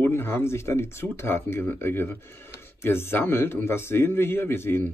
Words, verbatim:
Boden haben sich dann die Zutaten ge ge gesammelt. Und was sehen wir hier? Wir sehen